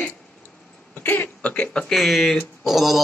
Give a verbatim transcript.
Oke, oke, oke.